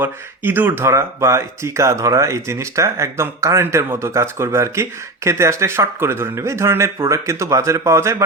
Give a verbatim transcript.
ইঁদুর ধরা বা চিকা ধরা এই জিনিসটা একদম কারেন্টের মতো কাজ করবে আর কি। খেতে আসলে শর্ট করে ধরে নেবে। এই ধরনের প্রোডাক্ট কিন্তু বাজারে পাওয়া যায়।